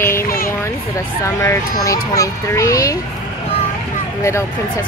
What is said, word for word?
The one for the summer twenty twenty-three Little Princess